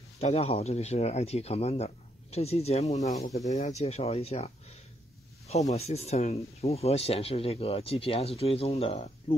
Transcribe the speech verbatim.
大家好，这里是 I T Commander。这期节目呢，我给大家介绍一下 Home Assistant 如何显示这个 G P S 追踪的路